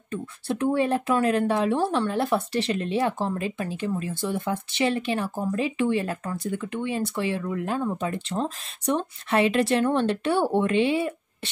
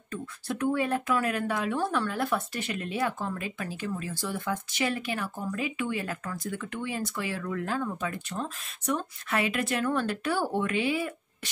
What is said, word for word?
Two. So two electron இருந்தாலும் நம்மளால் first ஷெல்லுலேயே accommodate பண்ணிக்க முடியும். So the first shell can accommodate two electrons. இதுக்கு டூ என் ஸ்கொயர் ரூல்லாம் நம்ம படித்தோம். ஸோ ஹைட்ரஜனும் வந்துட்டு ஒரே